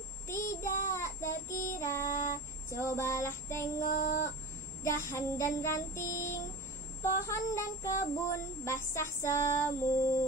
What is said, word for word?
Tidak terkira, cobalah tengok dahan dan ranting, pohon dan kebun basah semua.